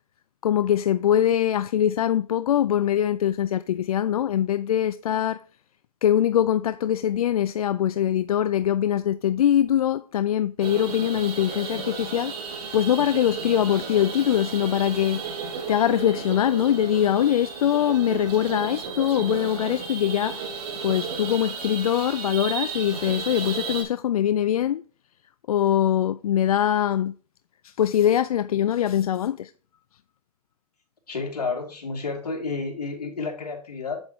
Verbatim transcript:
como que se puede agilizar un poco por medio de la inteligencia artificial, ¿no? En vez de estar que el único contacto que se tiene sea pues el editor de qué opinas de este título, también pedir opinión a la inteligencia artificial, pues no para que lo escriba por ti el título, sino para que te haga reflexionar, ¿no? Y te diga, oye, esto me recuerda a esto, o puede evocar esto, y que ya, pues tú como escritor valoras y dices, oye, pues este consejo me viene bien, o me da, pues, ideas en las que yo no había pensado antes. Sí, claro, es muy cierto. Y, y- y la creatividad